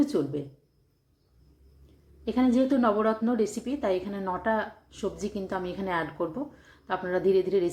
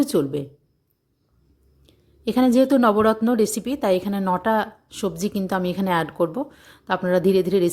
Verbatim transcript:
চলবে। এখানে যেহেতু নবরত্ন রেসিপি তাই এখানে নটা সবজি কিন্তু আমি এখানে অ্যাড করব। তো আপনারা ধীরে ধীরে